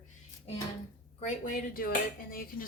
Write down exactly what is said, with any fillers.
and great way to do it. And then you can just